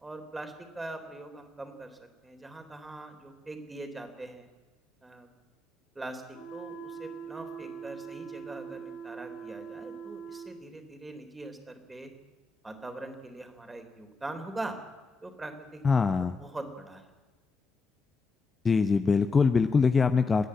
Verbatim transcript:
और प्लास्टिक का प्रयोग हम कम कर सकते हैं। जहाँ-तहाँ जो फेंक दिए जाते हैं अ, प्लास्टिक तो उसे ना फेंक कर सही जगह अगर निपटारा किया जाए तो इससे धीरे-धीरे निजी स्तर पे वातावरण के लिए हमारा एक योगदान होगा, जो प्राकृतिक रूप से हाँ। बहुत बड़ा है। जी, जी। बिल्कुल, बिल्कुल देखिए आपने का